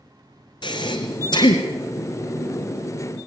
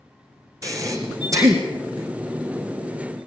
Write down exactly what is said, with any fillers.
(no speech)